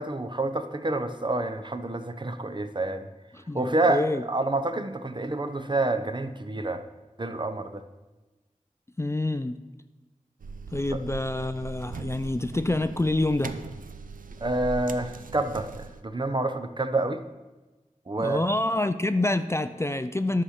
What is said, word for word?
وحاولت افتكر، بس اه يعني الحمد لله الذاكرة كويسة يعني. هو فيها اوكي. على ما اعتقد انت كنت قايل لي برضه فيها جناين كبيرة، دير القمر ده. امم طيب آه، يعني تفتكر هناكل ايه اليوم ده؟ آه كبة. لبنان معروفة بالكبة قوي. و اه الكبه بتاعت الكبه